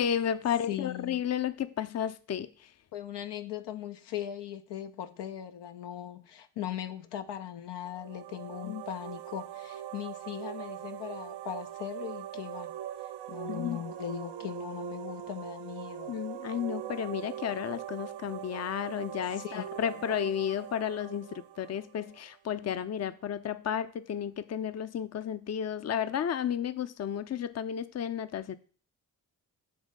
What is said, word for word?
Eh, me parece Sí, horrible lo que pasaste. fue una anécdota muy fea y este deporte de verdad no, no me gusta para nada, le tengo un pánico. Mis hijas me dicen para, para hacerlo y qué va. No, no, no, le digo que no, no me gusta, me da miedo. Mm, ay, no, pero mira que ahora las cosas cambiaron, ya está Sí, reprohibido para los instructores, pues, voltear a mirar por otra parte, tienen que tener los cinco sentidos. La verdad, a mí me gustó mucho, yo también estoy en natación